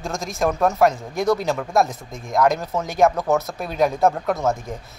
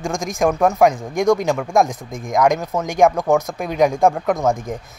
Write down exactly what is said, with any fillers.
Zero three seven to one five zero ये दो भी नंबर पे डाल दे सकते हैं। आड़े में फ़ोन लेके आप लोग व्हाट्सअप पे भी डालिए तो अपलोड कर दूँगा। देखिए